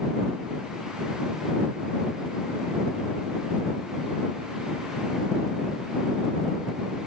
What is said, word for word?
(no speech)